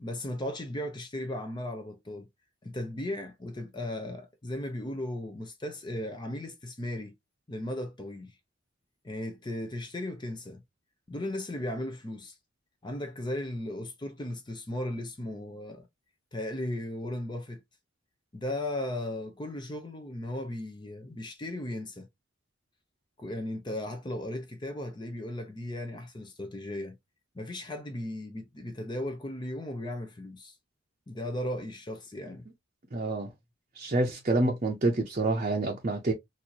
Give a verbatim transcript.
بس ما تقعدش تبيع وتشتري بقى عمال على بطال. انت تبيع وتبقى زي ما بيقولوا مستس... آه، عميل استثماري للمدى الطويل. يعني ت- تشتري وتنسى. دول الناس اللي بيعملوا فلوس. عندك زي ال- أسطورة الاستثمار اللي اسمه آه، تهيألي وارن بافيت. ده كل شغله ان هو بي... بيشتري وينسى. كو- يعني انت حتى لو قريت كتابه هتلاقيه بيقول لك دي يعني احسن استراتيجية. مفيش حد بي... بيت- بيتداول كل يوم وبيعمل فلوس. ده ده رأيي الشخصي يعني. اه، شايف كلامك منطقي بصراحة، يعني أقنعتك.